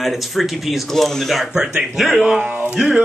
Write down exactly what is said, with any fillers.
It's Freaky P's glow-in-the-dark birthday blow. Yeah, yeah.